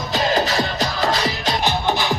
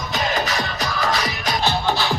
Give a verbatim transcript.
(no speech)